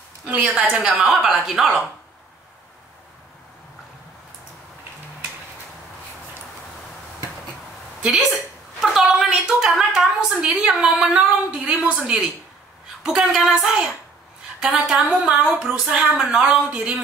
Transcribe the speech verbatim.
Ngeliat aja nggak mau, apalagi nolong. Jadi pertolongan itu karena kamu sendiri yang mau menolong dirimu sendiri, bukan karena saya. Karena kamu mau berusaha menolong dirimu